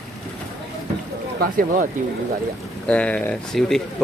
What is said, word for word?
巴士有冇攞嚟釣魚㗎啲人？誒少啲。